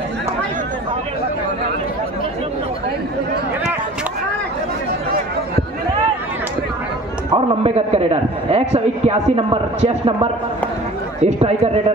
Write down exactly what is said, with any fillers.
और लंबे कद का रेडर एक सौ इक्यासी number chest number striker raider